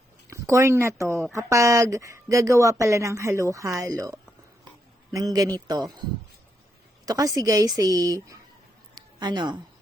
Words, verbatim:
corn na to, kapag gagawa pala ng halo-halo, ng ganito. Ito kasi guys, eh, ano,